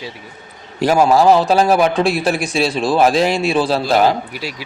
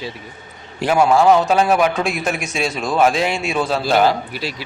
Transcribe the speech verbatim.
ఇక మా మామ అవతలంగా పట్టుడు యువతలకి సిరేసుడు అదే అయింది ఈ రోజంతా.